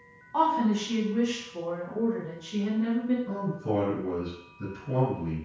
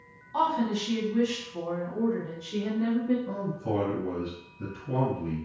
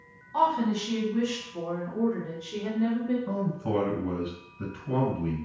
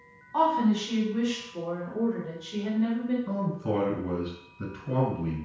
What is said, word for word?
Often as she had wished for and ordered it, she had never been... Tom thought it was the Twombley